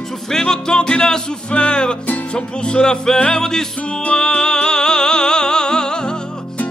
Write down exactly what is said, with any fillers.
souffrir autant qu'il a souffert, sans pour cela faire d'histoire.